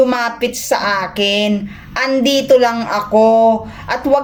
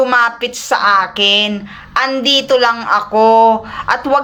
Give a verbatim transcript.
Lumapit sa akin. Andito lang ako at wag